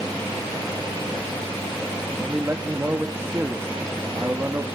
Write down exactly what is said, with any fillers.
Let me know what you do. I'll run over.